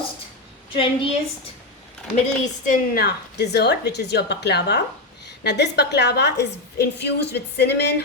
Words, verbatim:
most trendiest Middle Eastern uh, dessert, which is your baklava. Now this baklava is infused with cinnamon,